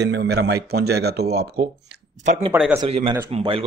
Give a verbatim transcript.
दिन में मेरा माइक पहुंच जाएगा तो वो आपको फ़र्क नहीं पड़ेगा सर, ये मैंने उसको मोबाइल को